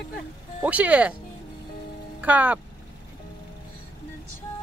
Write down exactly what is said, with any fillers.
혹시 갑